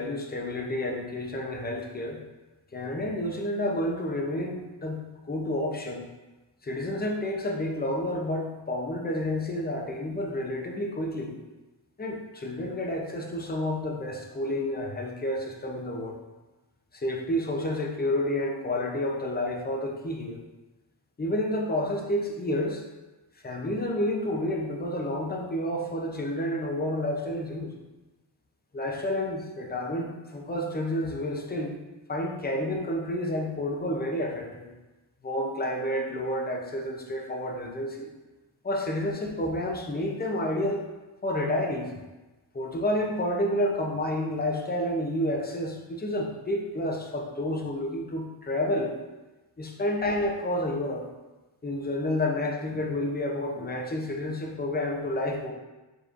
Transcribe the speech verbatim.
stability, education, and healthcare, Canada and New Zealand are going to remain the go-to option. Citizenship takes a bit longer, but permanent residency is attainable relatively quickly. And children get access to some of the best schooling and healthcare system in the world. Safety, social security, and quality of the life are the key here. Even if the process takes years, families are willing to wait because the long-term payoff for the children and overall lifestyle is huge. Lifestyle and retirement focused citizens will still find Caribbean countries and Portugal very attractive. Warm climate, lower taxes, and straightforward residency or citizenship programs make them ideal for retirees. Portugal, in particular, combine lifestyle and E U access, which is a big plus for those who are looking to travel, spend time across Europe. In general, the next decade will be about matching citizenship program to life